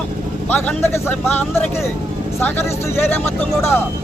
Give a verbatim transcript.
మాకందరికి మా అందరికీ సహకరిస్తూ ఏరియా మొత్తం కూడా